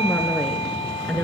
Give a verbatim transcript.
Mama